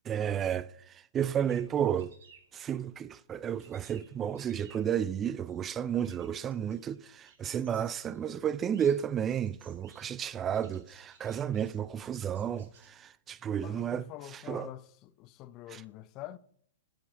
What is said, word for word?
É, eu falei, pô, se, que- eu- vai ser muito bom se o dia puder ir, eu vou gostar muito, eu vou gostar muito, vai ser massa, mas eu vou entender também, pô, não vou ficar chateado. Casamento, uma confusão. Tipo, ele Mas não você é. falou com ela so- sobre o aniversário?